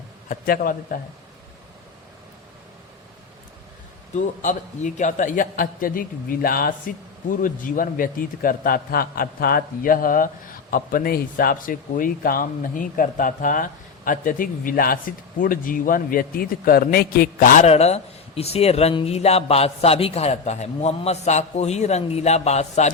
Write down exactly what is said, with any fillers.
हत्या करवा देता है। तो अब ये क्या होता है, यह अत्यधिक विलासित पूर्व जीवन व्यतीत करता था, अर्थात यह अपने हिसाब से कोई काम नहीं करता था। अत्यधिक विलासित पूर्ण जीवन व्यतीत करने के कारण इसे रंगीला बादशाह भी कहा जाता है। मोहम्मद शाह को ही रंगीला बादशाह